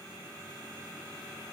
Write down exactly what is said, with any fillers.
(no speech)